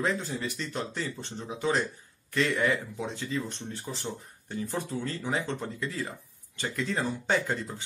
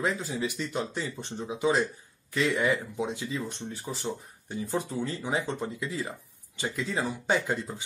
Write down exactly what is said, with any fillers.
Juventus ha investito al tempo su un giocatore che è un po' recidivo sul discorso degli infortuni, non è colpa di Khedira. Cioè Khedira non pecca di professionalità.